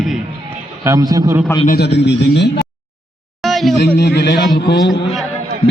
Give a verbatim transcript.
मोनसे फोरबो फालिनाय जादों बेजोंनो जोंनि गेलेग्राफोरखौ